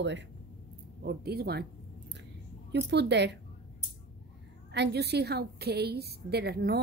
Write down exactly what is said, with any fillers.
over, or this one, you put there, and you see how case there are no